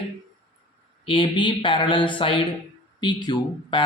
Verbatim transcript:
A B parallel side P Q parallel